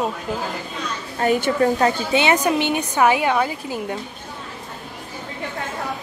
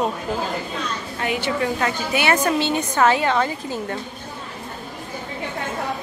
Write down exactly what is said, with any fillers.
Aí deixa eu perguntar aqui, tem essa mini saia, olha que linda.